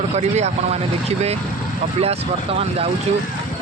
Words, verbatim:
करी आपण मैंने देखिए कपिलास बर्तमान जाऊँ